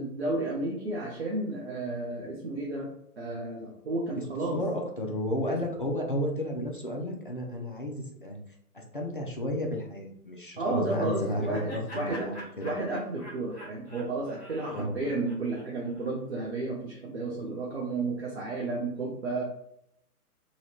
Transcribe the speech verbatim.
دوري امريكي عشان آه اسمه ايه ده، آه هو كان استثمار خلاص. اكتر، وهو قال لك، هو هو طلع بنفسه قال لك انا انا عايز أس- استمتع شويه بالحياه، مش اه خلاص ده بقى خلاص، انسى حاجه واحد ضغط واحد او كده. واحد قفل الكوره، فاهم؟ هو خلاص قفلها اه. حرفيا من كل حاجه، من كرات ذهبيه مفيش حد يوصل لرقمه، كاس عالم، كوبا.